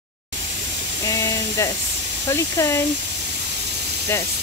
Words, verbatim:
And that's pelican, that's